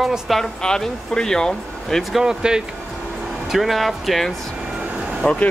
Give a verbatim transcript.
I'm gonna start adding Freon. It's gonna take two and a half cans. Okay,